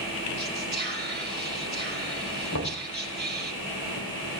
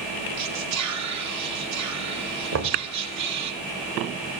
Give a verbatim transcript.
It's time, time, judgment.